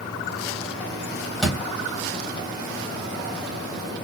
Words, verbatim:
(no speech)